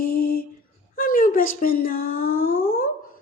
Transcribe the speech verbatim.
I'm your best friend now.